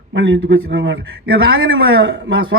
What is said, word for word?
మళ్ళీ ఇంటికి వచ్చిన అనమాట. నేను రాగానే మా మా